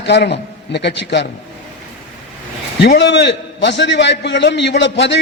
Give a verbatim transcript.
காரணம் இந்த கட்சி காரணம். இவ்வளவு வசதி வாய்ப்புகளும் இவ்வளவு பதவி